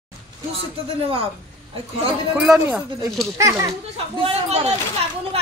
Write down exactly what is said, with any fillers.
तू शीत दिन खुला नहीं